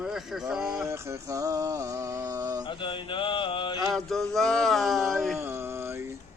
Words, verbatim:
יברכך אדוני